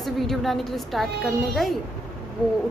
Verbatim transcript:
video बनाने के लिए स्टार्ट करने गई, वो